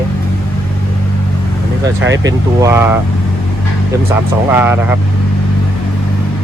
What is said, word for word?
อันนี้ก็ใช้เป็นตัว เอ็ม สามสิบสอง อาร์ นะครับ